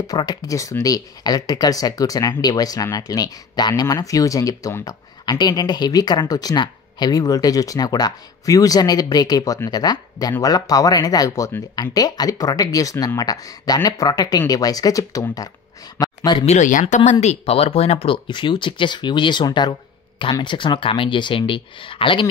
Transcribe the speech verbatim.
Protect చేస్తుంది electrical circuits అనేటువంటి డివైస్లు అన్నట్లని. దాన్నే మనం ఫ్యూజ్ అని చెప్తూ ఉంటాం. అంటే ఏంటంటే హెవీ కరెంట్ వచ్చినా హెవీ వోల్టేజ్ వచ్చినా కూడా ఫ్యూజ్ అనేది బ్రేక్ అయిపోతుంది కదా, దానివల్ల పవర్ అనేది ఆగిపోతుంది. అంటే అది ప్రొటెక్ట్ చేస్తుంది అనమాట. దాన్నే ప్రొటెక్టింగ్ డివైస్గా చెప్తూ ఉంటారు. మరి మీలో ఎంతమంది పవర్ పోయినప్పుడు ఈ ఫ్యూజ్ చెక్ చేసి ఫ్యూజ్ చేసి ఉంటారు? కామెంట్ సెక్షన్లో కామెంట్ చేసేయండి. అలాగే